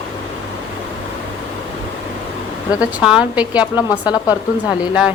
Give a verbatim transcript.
तर आता छानपैकी आपला मसाला परतून झालेला आहे.